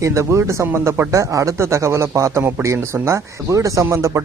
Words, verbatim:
இந்த வீடு சம்பந்தப்பட்ட அடுத்த தகவலை பார்த்தோம் அப்படின்னு சொன்னா, வீடு சம்பந்தப்பட்ட